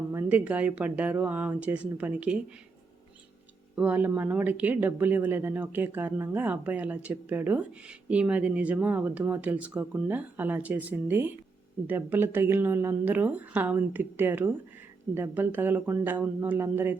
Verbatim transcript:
మంది గాయపడ్డారు ఆమె చేసిన పనికి. వాళ్ళ మనవడికి డబ్బులు ఇవ్వలేదని ఒకే కారణంగా ఆ అబ్బాయి అలా చెప్పాడు. ఈమె అది నిజమో అబద్ధమో తెలుసుకోకుండా అలా చేసింది. దెబ్బలు తగిలిన వాళ్ళందరూ ఆమెను తిట్టారు. దెబ్బలు తగలకుండా ఉన్న వాళ్ళందరూ